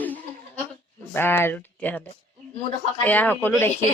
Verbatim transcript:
বাৰু তেতিয়াহ'লে এয়া সকলো দেখি